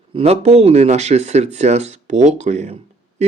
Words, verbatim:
наповни наші серця спокоєм